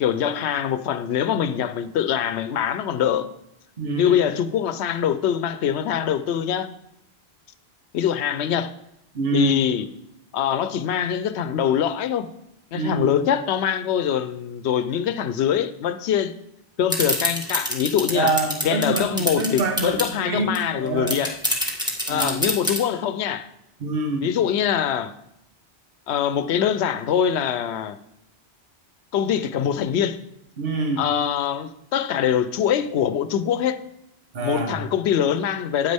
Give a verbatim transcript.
kiểu nhập hàng một phần nếu mà mình nhập mình tự làm mình bán nó còn đỡ. Ừ. Như bây giờ Trung Quốc là sang đầu tư, mang tiếng nó sang đầu tư nhá. Ví dụ Hàn với Nhật ừ. thì uh, nó chỉ mang những cái thằng đầu lõi thôi, cái ừ. thằng lớn nhất nó mang thôi, rồi rồi những cái thằng dưới vẫn chia cơm thừa canh cặn. Ví dụ như là Gender cấp một thì vẫn cấp hai, cấp ba để người Việt. À, như một Trung Quốc thì không nha. Ừ. Ví dụ như là uh, một cái đơn giản thôi là công ty kể cả một thành viên ừ. uh, tất cả đều chuỗi của bộ Trung Quốc hết. À. Một thằng công ty lớn mang về đây